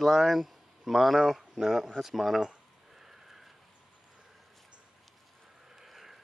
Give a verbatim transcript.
line, mono, no, that's mono.